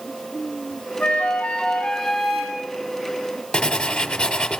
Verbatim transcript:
(no speech)